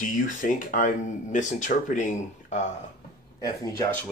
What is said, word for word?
Do you think I'm misinterpreting uh, Anthony Joshua